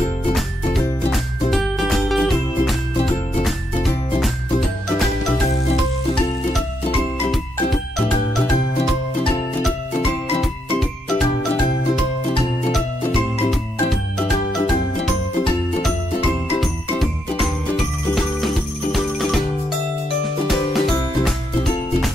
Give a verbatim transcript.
(no speech)